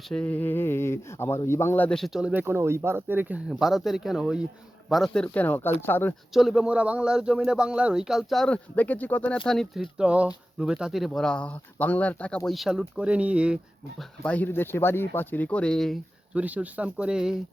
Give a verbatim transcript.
আমার ওই বাংলাদেশে চলবে কোনো ওই ভারতের ভারতের কেন ওই ভারতের কেন কালচার চলবে মোরা বাংলার জমিনে বাংলার ওই কালচার দেখেছি কত নেতা নেতৃত্ব রুবে তাঁতিরে ভরা বাংলার টাকা পয়সা লুট করে নিয়ে বাহির দেশে বাড়ি পাচিরি করে চুরি সুরসাম করে